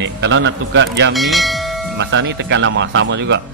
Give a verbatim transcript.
Kalau nak tukar jam ni, masa ni tekan lama, sama juga.